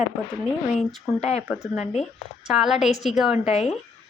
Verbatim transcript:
సరిపోతుంది, వేయించుకుంటే అయిపోతుందండి. చాలా టేస్టీగా ఉంటాయి.